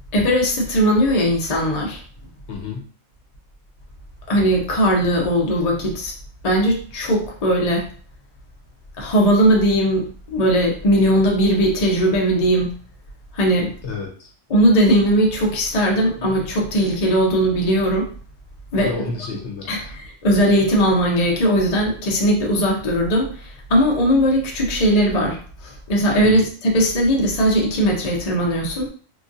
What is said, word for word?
Everest'e tırmanıyor ya insanlar. Hı hı. Hani karlı olduğu vakit bence çok böyle havalı mı diyeyim, böyle milyonda bir bir tecrübe mi diyeyim. Hani Evet. onu deneyimlemeyi çok isterdim ama çok tehlikeli olduğunu biliyorum. Ve Aynı şekilde. özel eğitim alman gerekiyor. O yüzden kesinlikle uzak dururdum. Ama onun böyle küçük şeyleri var. Mesela Hı hı. Everest tepesinde değil de sadece iki metreye tırmanıyorsun.